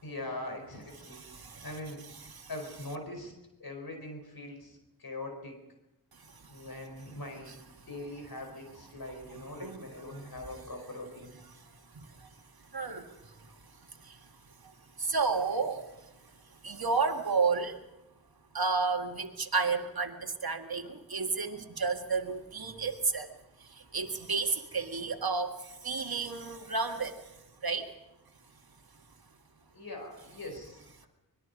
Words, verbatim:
Yeah, exactly. I mean, I've noticed everything feels chaotic when my daily habits slide, you know, like when I don't have a proper routine. So, your goal, um, which I am understanding, isn't just the routine itself. It's basically a feeling grounded, right? Yeah, yes.